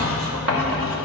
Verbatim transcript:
(no speech)